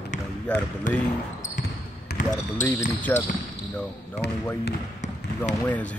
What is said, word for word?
You know, you gotta believe. You gotta believe in each other. You know, the only way you you're gonna win is